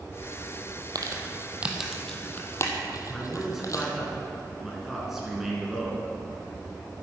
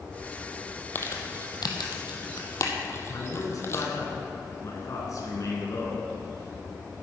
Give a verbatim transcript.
My words dried up, my thoughts remained low.